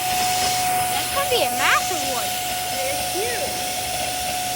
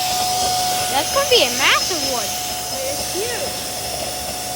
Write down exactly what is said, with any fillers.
That's gonna be a massive one. It's huge.